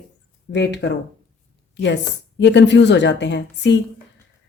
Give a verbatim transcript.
Wait करो। Yes, ये confuse हो जाते हैं। सी